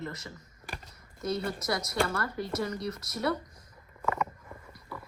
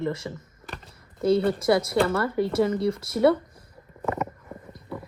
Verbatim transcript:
Lotion. তো এই হচ্ছে আজকে আমার রিটার্ন গিফট ছিল।